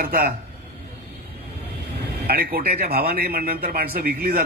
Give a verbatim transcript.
आणि कोट्याच्या भावाने नंतर माणसं विकली जातात.